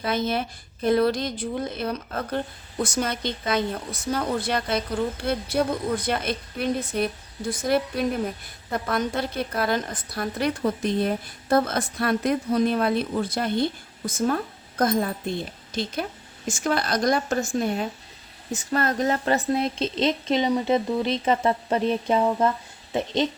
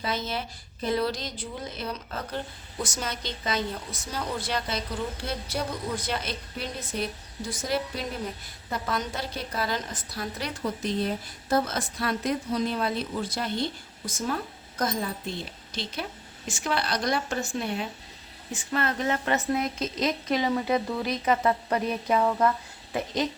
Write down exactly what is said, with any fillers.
इकाइयाँ calorie, joule एवं अग्र ऊष्मा की इकाइयाँ। ऊष्मा ऊर्जा का एक रूप है जब ऊर्जा एक पिंड से दूसरे पिंड में तापांतर के कारण स्थानांतरित होती है, तब स्थानांतरित होने वाली ऊर्जा ही ऊष्मा कहलाती है। ठीक है। इसके बाद अगला प्रश्न है इसके बाद अगला प्रश्न है कि एक किलोमीटर दूरी का तात्पर्य क्या होगा। तो एक